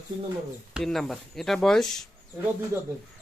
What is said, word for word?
তিন নম্বর তিন নাম্বার। এটার বয়স? এটা দুই দাঁতের।